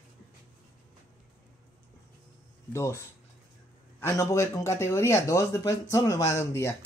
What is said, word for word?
dos. Ah, no puedo ir con categoría dos, después solo me va a dar un día.